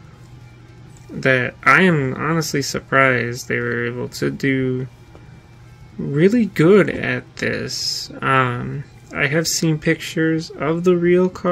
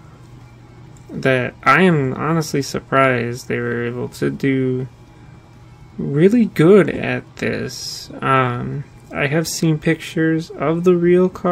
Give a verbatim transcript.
that I am honestly surprised they were able to do really good at this. Um, I have seen pictures of the real car.